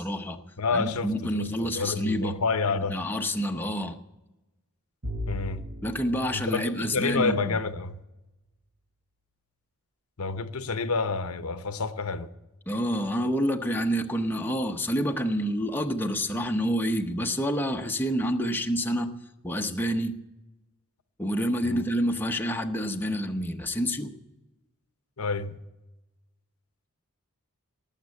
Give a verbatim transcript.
بصراحه. اه يعني شفته ممكن شفته نخلص في كان صليبه رفيع ده. بتاع ارسنال اه. مم. لكن بقى عشان لو لعيب جبت سليبه هيبقى اسباني. جامد قوي. لو جبتوا سليبه هيبقى في صفقه حلوه. اه انا بقول لك يعني كنا اه صليبه كان الاقدر الصراحه ان هو يجي، بس ولا حسين عنده عشرين سنه واسباني، وريال مدريد مم. بتاعي ما فيهاش اي حد اسباني غير مين؟ اسينسيو. ايوه.